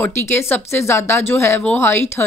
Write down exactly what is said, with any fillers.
चोटी के सबसे ज़्यादा जो है वो हाइट